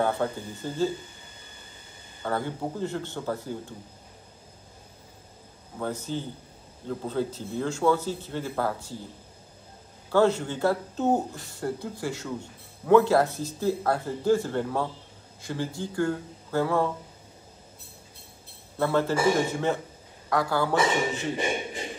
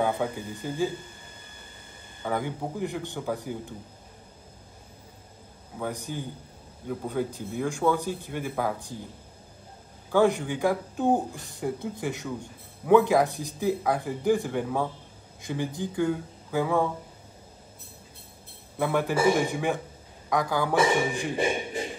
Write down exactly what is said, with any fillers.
Arafat est décédé, on a vu beaucoup de choses qui sont passées autour. Voici le prophète Tibi Yoshua aussi qui vient de partir. Quand je regarde tout, toutes ces choses, moi qui ai assisté à ces deux événements, je me dis que vraiment, la mentalité des humains a carrément changé.